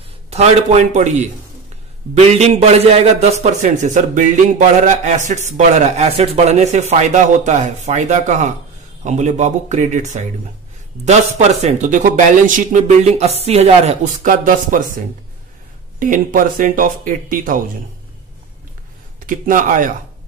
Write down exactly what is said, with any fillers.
Third point पढ़िए, building बढ़ जाएगा दस परसेंट से। सर बिल्डिंग बढ़ रहा, एसेट्स बढ़ रहा, एसेट्स बढ़ने से फायदा होता है। फायदा कहां? हम बोले बाबू क्रेडिट साइड में दस परसेंट। तो देखो बैलेंस शीट में बिल्डिंग अस्सी हजार है, उसका दस percent, ten percent of eighty thousand कितना आया?